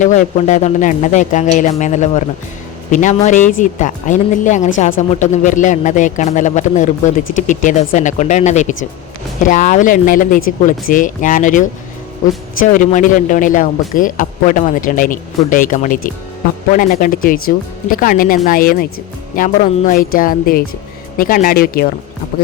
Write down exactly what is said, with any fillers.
കുഴപ്പമുണ്ടായതുകൊണ്ട് തന്നെ എണ്ണ തേക്കാൻ കഴിയില്ല അമ്മയെന്നെല്ലാം പറഞ്ഞു. പിന്നെ അമ്മ ഒരേ ചീത്ത, അതിനൊന്നുമില്ല അങ്ങനെ ശ്വാസം മുട്ടൊന്നും വരില്ല, എണ്ണ തേക്കണം എന്നെല്ലാം പറഞ്ഞ് നിർബന്ധിച്ചിട്ട് പിറ്റേ ദിവസം എന്നെ കൊണ്ട് എണ്ണ തേപ്പിച്ചു. രാവിലെ എണ്ണയെല്ലാം തേച്ച് കുളിച്ച് ഞാനൊരു ഉച്ച ഒരു മണി രണ്ട് മണിയിലാകുമ്പോൾക്ക് അപ്പോട്ടം വന്നിട്ടുണ്ടായിനി ഫുഡ് കഴിക്കാൻ വേണ്ടിയിട്ട്. അപ്പോൺ എന്നെ കണ്ട് ചോദിച്ചു, എൻ്റെ കണ്ണിന് എന്നായേന്ന് ചോദിച്ചു. ഞാൻ പറഞ്ഞു ഒന്നും ആയിട്ടാ എന്ത് ചോദിച്ചു. നീ കണ്ണാടി വെക്കി പറഞ്ഞു. അപ്പോൾ